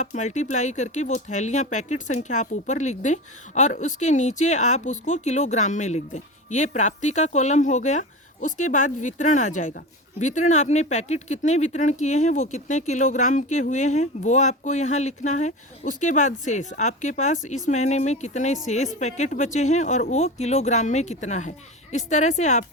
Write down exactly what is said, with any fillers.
आप मल्टीप्लाई करके वो थैलियाँ पैकेट संख्या आप ऊपर लिख दें और उसके नीचे आप उसको किलोग्राम में लिख दें। ये प्राप्ति का कॉलम हो गया। उसके बाद वितरण आ जाएगा। वितरण आपने पैकेट कितने वितरण किए हैं, वो कितने किलोग्राम के हुए हैं, वो आपको यहाँ लिखना है। उसके बाद शेष, आपके पास इस महीने में कितने शेष पैकेट बचे हैं और वो किलोग्राम में कितना है। इस तरह से आप